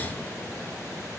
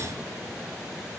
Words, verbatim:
(no speech)